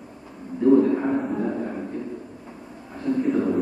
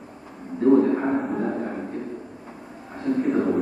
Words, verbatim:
دول العالم كلها بتعمل كده، عشان كده